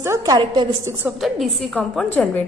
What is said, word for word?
the characteristics of the D C compound gel weight.